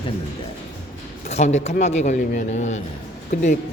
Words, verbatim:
했는데 가운데 칸막이 걸리면은 근데